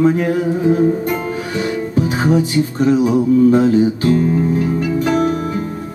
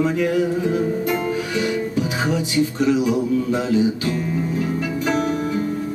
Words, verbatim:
Мне, подхватив крылом на лету,